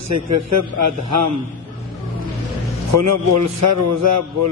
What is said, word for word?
Secretive Adham, Khunub Ulsa Roza Bol